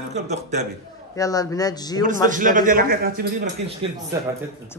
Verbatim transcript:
كنبداو خدامين. يلا البنات جيو. بالنسبه للجلابه ديال الرقيقه هاتي مريم راه كاين شكل بزاف عاد.